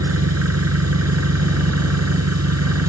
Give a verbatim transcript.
(no speech)